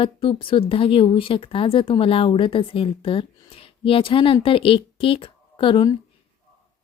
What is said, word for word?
तूपसुद्धा घेऊ शकता जर तुम्हाला आवडत असेल तर। याच्यानंतर एक केक करून